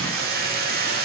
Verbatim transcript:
(no speech)